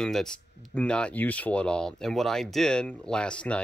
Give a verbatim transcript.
that's not useful at all. And what I did last night